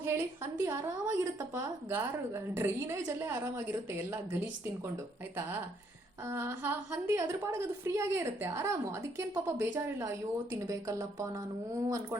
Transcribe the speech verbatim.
ಹೇಳಿ ಹಂದಿ ಆರಾಮಾಗಿರುತ್ತಪ್ಪ, ಗಾರ್ ಡ್ರೈನೇಜಲ್ಲೇ ಆರಾಮಾಗಿರುತ್ತೆ ಎಲ್ಲ ಗಲೀಜ್ ತಿನ್ಕೊಂಡು, ಆಯ್ತಾ. ಹಾ ಹಂದಿ ಅದ್ರ ಪಾಡೋದು ಫ್ರೀಯಾಗೇ ಇರುತ್ತೆ, ಆರಾಮು, ಅದಕ್ಕೇನು ಪಾಪ ಬೇಜಾರಿಲ್ಲ. ಅಯ್ಯೋ ತಿನ್ಬೇಕಲ್ಲಪ್ಪ ನಾನು ಅನ್ಕೊಂಡು